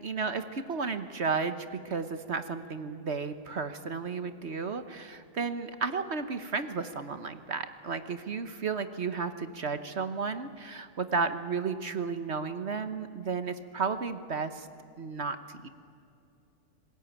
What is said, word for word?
You know, if people want to judge because it's not something they personally would do, then I don't want to be friends with someone like that. Like, if you feel like you have to judge someone without really truly knowing them, then it's probably best not to